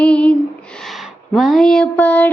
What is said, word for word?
பயப்பட